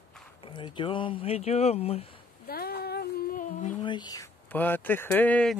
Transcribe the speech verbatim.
Идем, идем мы домой потихоньку.